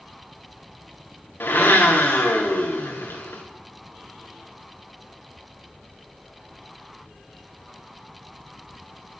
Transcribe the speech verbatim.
(no speech)